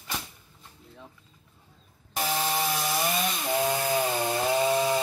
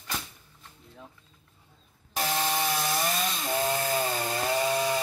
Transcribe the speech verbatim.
Gì đâu.